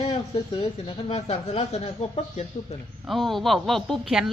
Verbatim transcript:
ซื้อๆสินะขั้นมาสั่งสลัดสนะก็ปั๊บเขียนปุ๊บเลยโอ้บอกบอกปุ๊บเขียน